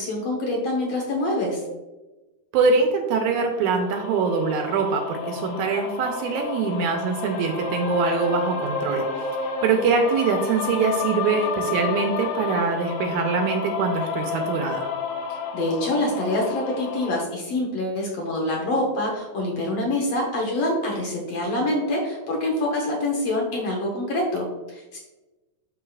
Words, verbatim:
acción concreta mientras te mueves. Podría intentar regar plantas o doblar ropa porque son tareas fáciles y me hacen sentir que tengo algo bajo control. Pero ¿qué actividad sencilla sirve especialmente para despejar la mente cuando estoy saturada? De hecho, las tareas repetitivas y simples como doblar ropa o limpiar una mesa ayudan a resetear la mente porque enfocas la atención en algo concreto.